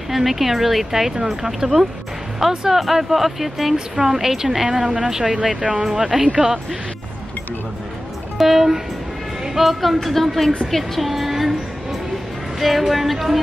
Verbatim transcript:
and making it really tight and uncomfortable. Also, I bought a few things from H and M and I'm gonna show you later on what I got. So, welcome to Dumpling's kitchen. Today we're in a